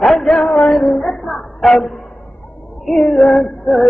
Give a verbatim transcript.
أجعل إذا